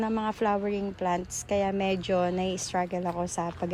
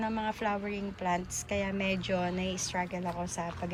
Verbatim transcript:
ng mga flowering plants, kaya medyo nai-struggle ako sa pag